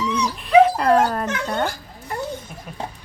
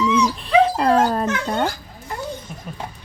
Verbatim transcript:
ಅಂತ